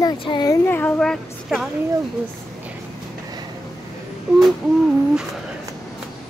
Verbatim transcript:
Naczelny Hałrak sprawił obóz. Uuu.